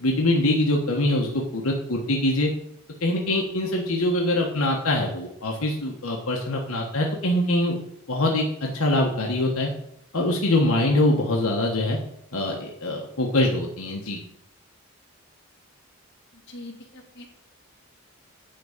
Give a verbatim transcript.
Vitamin D की जो कमी है उसको पूरत पूर्ति कीजिए। तो कहीं न कहीं इन सब चीज़ों को अगर अपनाता है वो ऑफ़िस अ, पर्सन अपनाता है तो कहीं न कहीं बहुत एक अच्छा लाभकारी होता है और उसकी जो माइंड है वो बहुत ज़्यादा जो है अ, ए अ, फ़ोकस्ड होती हैं। जी। जी, देखिए आपने